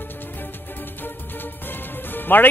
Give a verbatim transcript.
മഴ